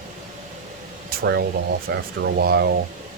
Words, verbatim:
trailed off after a while.